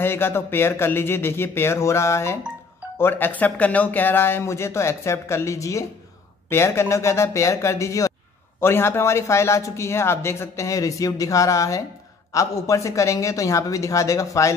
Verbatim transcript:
रहेगा तो पेयर कर लीजिए। देखिए पेयर हो रहा है और एक्सेप्ट करने को कह रहा है मुझे, तो एक्सेप्ट कर लीजिए। पेयर करने को कहता है, पेयर कर दीजिए। और यहाँ पे हमारी फाइल आ चुकी है, आप देख सकते हैं रिसीव्ड दिखा रहा है। आप ऊपर से करेंगे तो यहाँ पे भी दिखा देगा फाइल